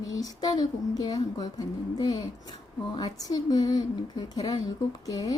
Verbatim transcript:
식단을 공개한 걸 봤는데 어, 아침은 그 계란 일곱 개